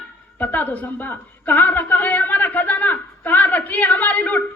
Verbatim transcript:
पता तो संभा, कहाँ रखा है हमारा खजाना, कहाँ रखी है हमारी लूट।